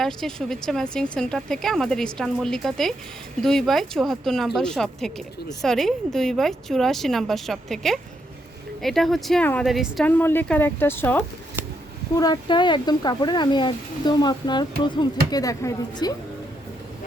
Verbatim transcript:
আসছে শুভেচ্ছা matching centre থেকে আমাদের ইস্টার্ন মল্লিকাতে দুই বাই চুয়াত্তর নাম্বার শপ থেকে সরি দুই বাই চুরাশি নাম্বার শপ থেকে। এটা হচ্ছে আমাদের ইস্টার্ন মল্লিকার একটা শপ, পুরাটাই একদম কাপড়ের। আমি একদম আপনার প্রথম থেকে দেখাই দিচ্ছি।